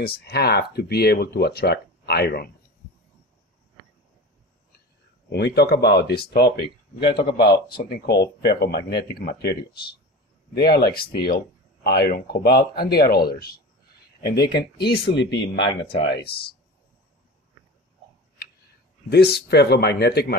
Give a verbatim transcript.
have to be able to attract iron. When we talk about this topic, we're going to talk about something called ferromagnetic materials. They are like steel, iron, cobalt, and there are others. And they can easily be magnetized. These ferromagnetic